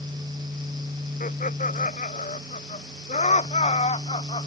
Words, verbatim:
(no speech)